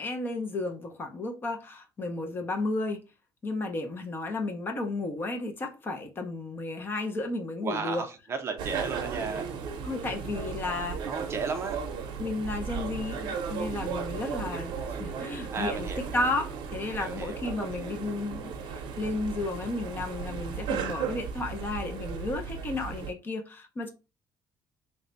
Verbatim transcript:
lên giường vào khoảng lúc, ơ, mười một giờ ba mươi. Nhưng mà để mà nói là mình bắt đầu ngủ ấy thì chắc phải tầm mười hai rưỡi mình mới ngủ Wow! được. Rất là trễ luôn đó nha. Thôi tại vì là Ồ, trễ lắm á. mình là Gen Z nên là mình rất là À, nghiện mình hiểu. TikTok, thế nên là mỗi khi mà mình đi lên giường ấy, mình nằm là mình sẽ phải mở cái điện thoại ra để mình lướt hết cái nọ đến cái kia. Mà